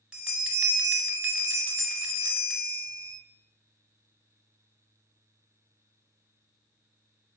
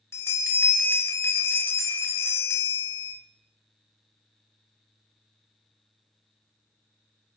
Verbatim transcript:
(no speech)